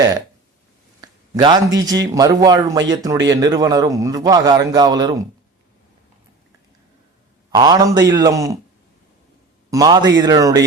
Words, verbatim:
காந்திஜி மறுவாழ்வு மையத்தினுடைய நிறுவனரும் நிர்வாக அறங்காவலரும் ஆனந்த இல்லம் மாத இதழனுடைய